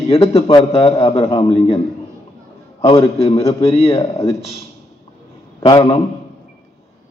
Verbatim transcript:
எடுத்து பார்த்தார் Abraham Lincoln. அவருக்கு மிகப்பெரிய அதிர்ச்சி. காரணம்,